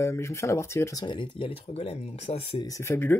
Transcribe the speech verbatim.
Euh, mais je me fais en avoir tiré, de toute façon il y a les, il y a les trois golems, donc ça c'est fabuleux.